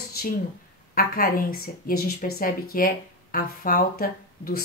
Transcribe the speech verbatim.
a carência, e a gente percebe que é a falta do